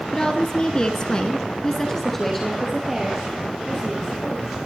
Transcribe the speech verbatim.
Could all this may be explained with such a situation of his affairs?